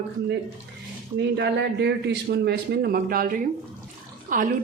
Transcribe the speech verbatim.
हमने नहीं डाला है। डेढ़ टीस्पून मैं इसमें नमक डाल रही हूँ। आलू